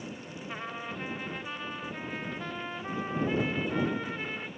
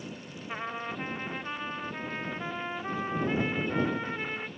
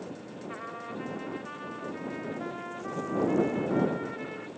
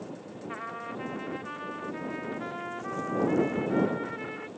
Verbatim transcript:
(no speech)